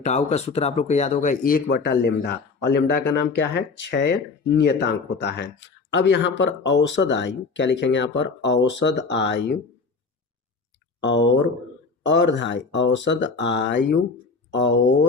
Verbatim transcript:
Tau का सूत्र आप लोग को याद होगा एक बटा लेमडा, और लेमडा का नाम क्या है, क्षय नियतांक होता है। अब यहाँ पर औसत आयु क्या लिखेंगे, यहाँ पर औसत आयु और अर्ध आयु, औसत आयु और